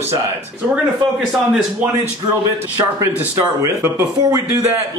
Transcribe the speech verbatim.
sides. So we're going to focus on this one inch drill bit to sharpen to start with. But before we do that,